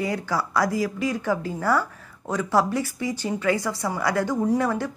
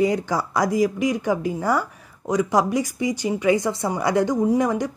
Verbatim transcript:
இருக்கான். அது எப்படி இருக்கு அப்படின்னா ஒரு public speech in price of some, அதாவது உன்னை வந்து